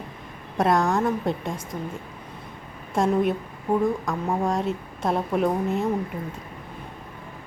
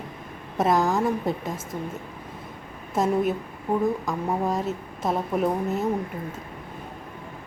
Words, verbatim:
ప్రాణం పెట్టేస్తుంది. తను ఎప్పుడు అమ్మవారి తలపులోనే ఉంటుంది.